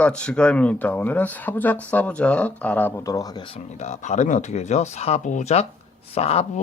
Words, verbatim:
지가입니다. 오늘은 사부작 싸부작 알아보도록 하겠습니다. 발음이 어떻게 되죠? 사부작 싸부